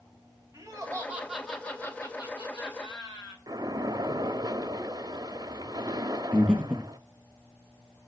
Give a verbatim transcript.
(no speech)